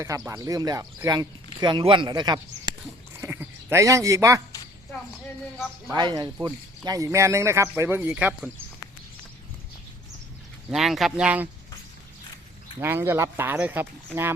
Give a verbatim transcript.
นะครับบาดลืมแล้วเครื่องเครื่องล้วนแล้วนะครับใส่ย่างอีกบ่ไปพุ่นย่างอีกแม่นึงนะครับไปเบิ่งอีกครับพุ่นย่างครับย่างย่างจะรับตาด้วยครับงาม